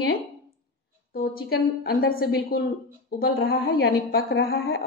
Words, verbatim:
है तो चिकन अंदर से बिल्कुल उबल रहा है यानी पक रहा है